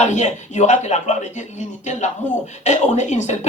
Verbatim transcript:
rien. Il n'y aura que la gloire de Dieu, l'unité, l'amour. Et on est une seule